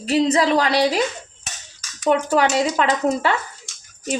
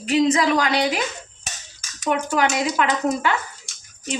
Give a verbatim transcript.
గింజలు అనేది పొట్టు అనేది పడకుండా ఈ